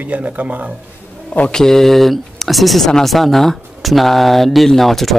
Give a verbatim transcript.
vijana kama hao? Okay, sisi sana sana tuna deal na watoto